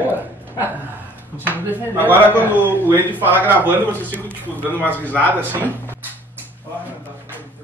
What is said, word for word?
Continua defendendo. Agora né? Quando o Ed fala gravando, vocês ficam tipo, dando umas risadas assim.